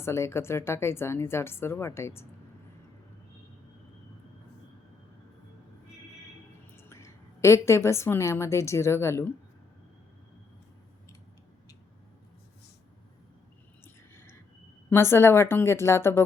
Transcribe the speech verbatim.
मसाला एकत्र टाकायचा आणि जाडसर वाटायचं. एक टेबलस्पून यामध्ये जिरं घालू. मसाला वाटून घेतला. आता बघ